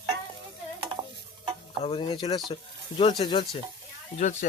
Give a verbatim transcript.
কাগজ নিয়ে চলে এসছো, জ্বলছে জ্বলছে জ্বলছে